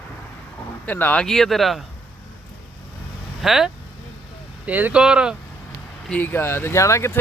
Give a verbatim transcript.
ਤੇ ਨਾਂ ਕੀ ਹੈ ਤੇਰਾ? ਹੈ ਤੇਜ ਕੌਰ। ਠੀਕ ਆ। ਤੇ ਜਾਣਾ ਕਿੱਥੇ?